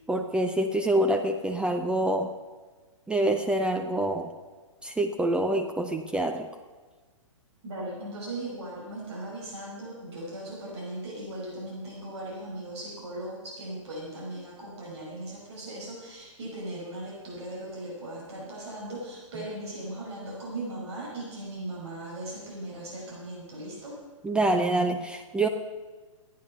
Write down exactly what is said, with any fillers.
porque sí estoy segura que, que es algo, debe ser algo psicológico, psiquiátrico. Dale, entonces igual me estás avisando, yo quedo súper pendiente, igual yo también tengo varios amigos psicólogos que nos pueden también acompañar en ese proceso y tener una lectura de lo que le pueda estar pasando, pero iniciemos hablando con mi mamá y que mi mamá haga ese primer acercamiento, ¿listo? Dale, dale. Yo